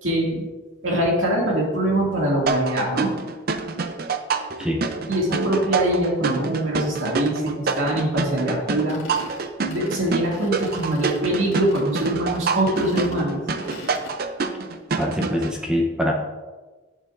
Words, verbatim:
que erradicara el mayor problema para la humanidad, ¿no? Sí. Y esta propia haría con números, estadísticas, cada imparcialidad pura, se diera cuenta que el mayor peligro para los seres humanos, otros seres humanos. Parce, pues es que para